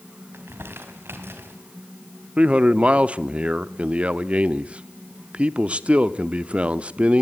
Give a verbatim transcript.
three hundred miles from here in the Alleghenies, people still can be found spinning